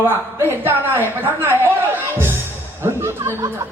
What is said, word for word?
ว่าได้เห็นเจ้าหน้าแหกไปทั้งหน้าแหกเฮ้ยทำไมมึงอ่ะ